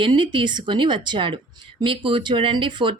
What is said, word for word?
ఎన్ని తీసుకొని వచ్చాడు. మీకు చూడండి ఫోర్